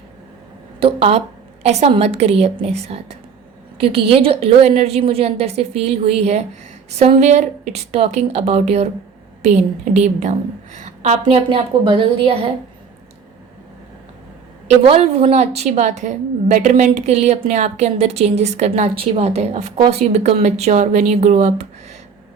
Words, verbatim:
तो आप ऐसा मत करिए अपने साथ, क्योंकि ये जो लो एनर्जी मुझे अंदर से फील हुई है, somewhere it's talking about your pen deep down. आपने अपने आप को बदल दिया है। इवॉल्व होना अच्छी बात है, बेटरमेंट के लिए अपने आप के अंदर चेंजेस करना अच्छी बात है। Of course you become mature when you grow up,